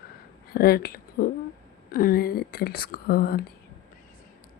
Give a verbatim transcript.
రేట్లకు అనేది తెలుసుకోవాలి.